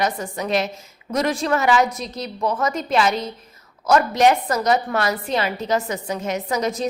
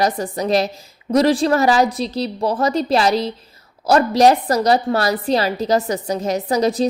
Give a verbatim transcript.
सत्संग है। गुरु जी महाराज जी की बहुत ही प्यारी और ब्लेस संगत मानसी आंटी का सत्संग है। संगत जी